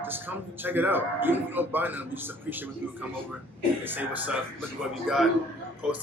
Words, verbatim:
just come check it out. Even if you don't buy none, we just appreciate when people come over and say what's up, look at what we got, post